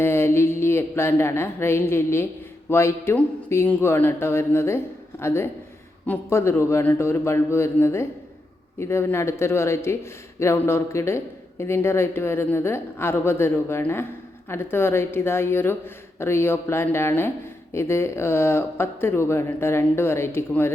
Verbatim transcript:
Lily plant ആണ്, rain lily വൈറ്റും പിങ്കും ആണ് കേട്ടോ വരുന്നത്. അത് മുപ്പത് രൂപയാണ് കേട്ടോ ഒരു ബൾബ് വരുന്നത്. ഇത് പിന്നെ അടുത്തൊരു വെറൈറ്റി ഗ്രൗണ്ട് ഓർക്കിഡ്, ഇതിൻ്റെ റേറ്റ് വരുന്നത് അറുപത് രൂപയാണ്. അടുത്ത വെറൈറ്റി ഇതാ ഈ ഒരു റിയോ പ്ലാന്റ് ആണ്. ഇത് പത്ത് രൂപയാണ് കേട്ടോ രണ്ട് വെറൈറ്റിക്കും വരുന്നത്.